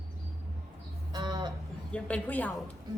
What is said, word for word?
เอ่อยังเป็นผู้เยาว์